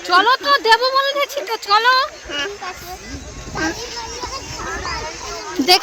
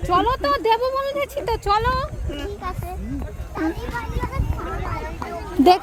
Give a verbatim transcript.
চলো তো দেবো বলেছি তো, চলো। দেখ